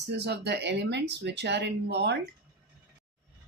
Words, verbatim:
of the elements which are involved.